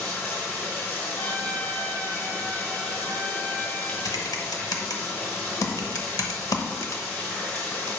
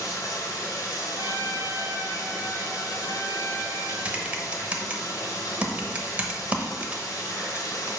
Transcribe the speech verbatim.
(no speech)